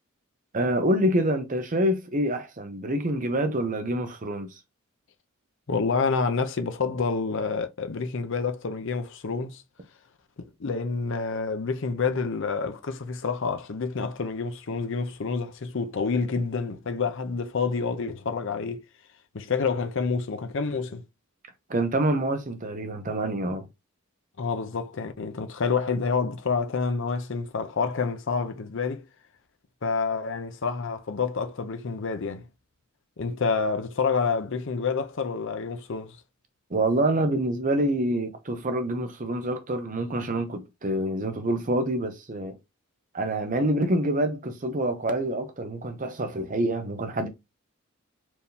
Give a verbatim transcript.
آه قول لي كده، انت شايف ايه احسن، بريكنج باد ولا جيم اوف ثرونز؟ والله انا عن نفسي بفضل بريكنج باد اكتر من جيم اوف ثرونز. لان بريكنج باد القصه فيه صراحه شدتني اكتر من جيم اوف ثرونز. جيم اوف ثرونز حسيته طويل جدا، محتاج بقى حد فاضي يقعد يتفرج عليه. مش فاكر هو كان كام موسم وكان كام موسم. كان تمن مواسم تقريبا، تمانية اه. اه بالظبط، يعني انت متخيل واحد هيقعد يتفرج على ثمان مواسم؟ فالحوار كان صعب بالنسبه لي. فيعني صراحه فضلت اكتر بريكنج باد يعني. انت بتتفرج على بريكنج باد اكتر ولا جيم اوف ثرونز؟ والله انا بالنسبه لي كنت بتفرج جيم اوف ثرونز اكتر، ممكن عشان انا كنت آه، زي ما انت بتقول فاضي. بس آه، انا مع ان بريكنج باد قصته واقعيه اكتر، ممكن تحصل في الحقيقه، ممكن حد